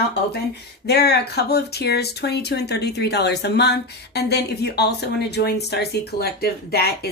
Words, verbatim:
open. There are a couple of tiers, twenty-two dollars and thirty-three dollars a month. And then if you also want to join Starseed Collective, that is